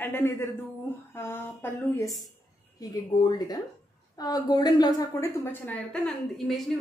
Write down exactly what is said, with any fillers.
And then ಇದರದ್ದು ಪಲ್ಲು S ಹೀಗೆ gold ಇದೆ. ಗೋಲ್ಡನ್ ಬ್ಲೌಸ್ ಹಾಕ್ಕೊಂಡ್ರೆ ತುಂಬ ಚೆನ್ನಾಗಿರುತ್ತೆ. ನನ್ನ ಇಮೇಜ್ ನೀವು